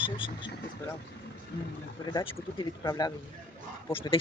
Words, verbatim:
Шевченко, щоб ти збирав передачку, тут і відправляв її поштою.